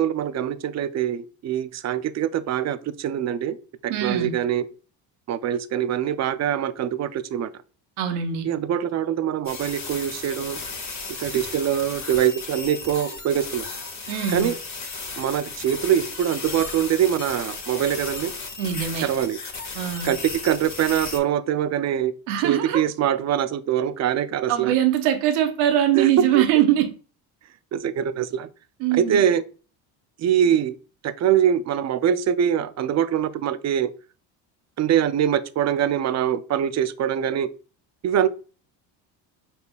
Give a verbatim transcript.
రోజులు మనం గమనించినట్లయితే ఈ సాంకేతికత బాగా అభివృద్ధి చెందిందండి. ఈ టెక్నాలజీ హ్మ్. గాని, మొబైల్స్ గాని ఇవన్నీ బాగా మనకు అందుబాటులో వచ్చినియమాట. అవునండి. ఈ అందుబాటులో రావడంతో మనం మొబైల్ ఎక్కువ యూజ్ చేయడం, ఇంకా డిజిటల్ డివైసెస్ అన్నీ ఎక్కువ ఉపయోగిస్తున్నాం. హ్మ్. కానీ మనకి చేతిలో ఎప్పుడు అందుబాటులో ఉండేది మన మొబైలే కదండీ! నిజమే. చరవాణి. ఆ! కంటికి కండ్రెప్పైన దూరం అవుద్దేమో గానీ, చేతికి స్మార్ట్ ఫోన్ అసలు దూరం కానే కాదసల. అబ్బా! ఎంత చక్కగా చెప్పారో అండి. నిజమే అండి. నిజంగానండి అసల. అయితే హ్మ్. ఈ టెక్నాలజీ మన మొబైల్స్ ఇవి అందుబాటులో ఉన్నప్పుడు మనకి అంటే అన్నీ మర్చిపోవడం గాని, మన పనులు చేసుకోవడం గాని, ఇవన్